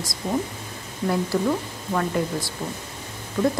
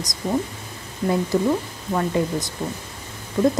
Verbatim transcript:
Spoon, మెంతులు one table spoon. ఇప్పుడు